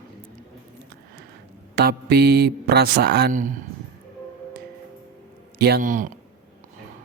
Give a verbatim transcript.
Tapi perasaan yang